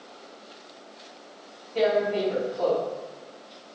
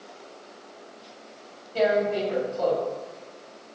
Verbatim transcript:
Their favorite float.